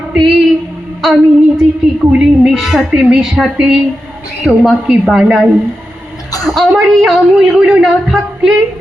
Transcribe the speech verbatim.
আমি নিজেকে গুলি মেশাতে মেশাতে তোমাকে বানাই। আমার এই আঙুলগুলো না থাকলে